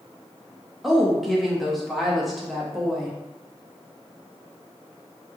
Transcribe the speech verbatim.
Oh, giving those violets to that boy.